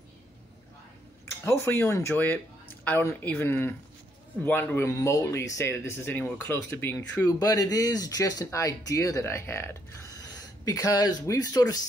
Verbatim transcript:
hopefully you enjoy it. I don't even want to remotely say that this is anywhere close to being true, but it is just an idea that I had. Because we've sort of